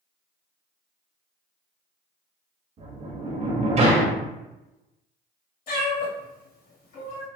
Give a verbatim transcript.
(no speech)